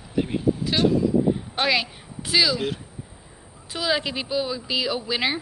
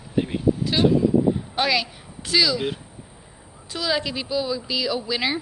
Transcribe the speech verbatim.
Maybe two. Two? Okay, two. Two lucky people would be a winner.